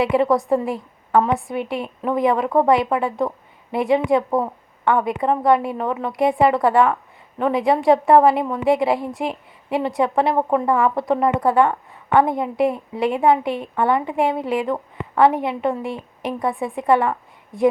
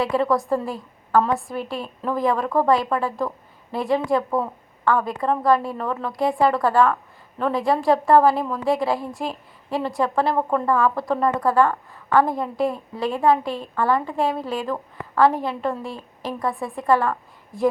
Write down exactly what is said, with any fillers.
దగ్గరకు వస్తుంది. అమ్మ స్వీటీ, నువ్వు ఎవరికో భయపడద్దు, నిజం చెప్పు. ఆ విక్రమ్ గారిని నోరు నొక్కేశాడు కదా, నువ్వు నిజం చెప్తావని ముందే గ్రహించి నిన్ను చెప్పనివ్వకుండా ఆపుతున్నాడు కదా అని అంటే, లేదంటే అలాంటిదేమీ లేదు అని అంటుంది. ఇంకా శశికళ